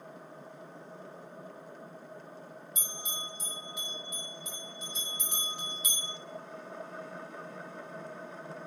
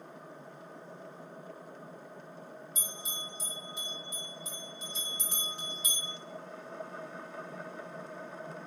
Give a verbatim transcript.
(no speech)